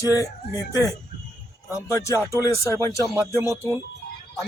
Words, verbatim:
चे नेते रामदासजी आठवले साहेबांच्या माध्यमातून